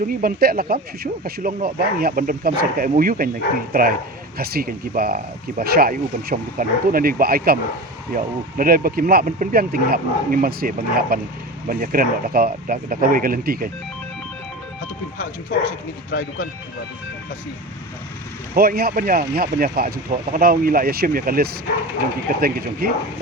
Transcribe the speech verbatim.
Jungi bantek lah kam susu kasulong no bang ya bandon kam sar ka M O U kan nak try kasih kan kiba kiba sya u kan syong dukan tu nanti ba aikam ya u nadai ba kimla ban penbiang tinghap ngiman se bang ya ban ban ya keren dak dak dak kawe galenti kan atau pun hak jung thok sekini try dukan kasih ho nya ban ya nya ban ya hak jung thok tak tahu ngila ya syem ya kalis jung ki keteng ki jung ki